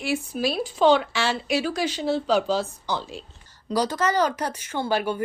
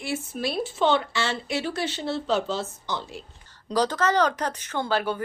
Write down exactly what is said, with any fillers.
is meant for an educational purpose only. গতকাল অর্থাৎ সোমবার